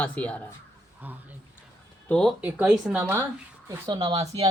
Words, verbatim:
नवासी आ रहा है। हाँ तो इक्कीस नमा एक सौ नवासी